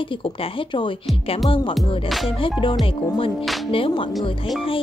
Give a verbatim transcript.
thì cũng đã hết rồi. Cảm ơn mọi người đã xem hết video này của mình. Nếu mọi người thấy hay